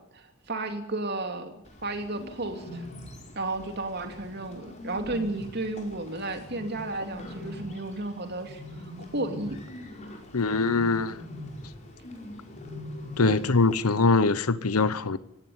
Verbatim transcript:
发一个发一个 post， 然后就当完成任务。然后对你对于我们来店家来讲，其实是没有任何的获益。嗯，对，这种情况也是比较常见。